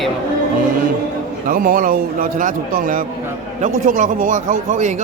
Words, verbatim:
เราก็มองว่าเราเราชนะถูกต้องแล้วแล้วคู่ชกเราเขาบอกว่าเขาเขาเองก็